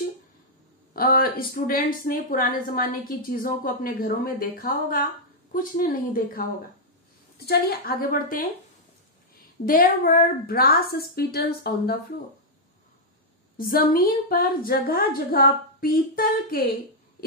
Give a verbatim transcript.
Students ने पुराने जमाने की चीजों को अपने घरों में देखा होगा, कुछ ने नहीं देखा होगा। तो चलिए आगे बढ़ते हैं। There were brass spittoons on the floor. जमीन पर जगह जगह पीतल के